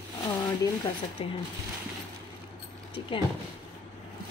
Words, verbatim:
Dim कर सकते हैं। ठीक है,